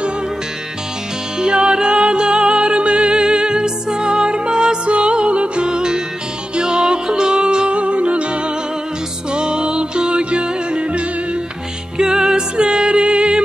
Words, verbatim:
Yaralarımı sarmaz oldum, yokluğunla soldu gönlüm, gözlerim